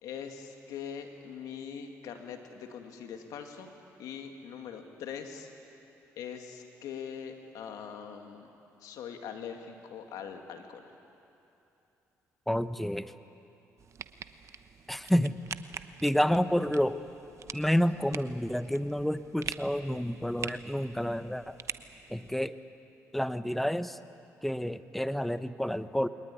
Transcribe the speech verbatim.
es que mi carnet de conducir es falso. Y número tres es que um, soy alérgico al alcohol. Oye, digamos por lo menos común, ya que no lo he escuchado nunca, lo, nunca, la verdad, es que la mentira es que eres alérgico al alcohol.